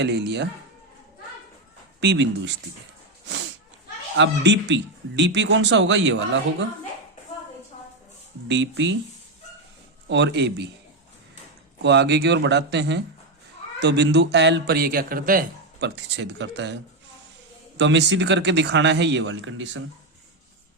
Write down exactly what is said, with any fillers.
ले लिया P बिंदु स्थित है। अब डीपी, डीपी कौन सा होगा, ये वाला होगा डीपी और ए बी को आगे की ओर बढ़ाते हैं तो बिंदु एल पर ये क्या करता है, प्रतिच्छेद करता है। तो हमें सिद्ध करके दिखाना है ये वाली कंडीशन।